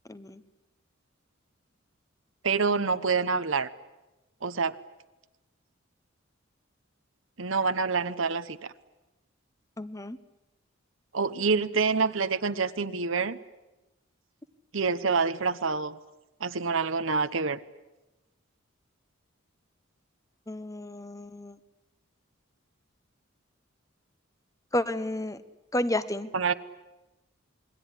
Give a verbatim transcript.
ujú. pero no pueden hablar. O sea, no van a hablar en toda la cita. Ujú. O irte en la playa con Justin Bieber y él se va disfrazado, así con algo nada que ver. Mm, con, con Justin. Con al-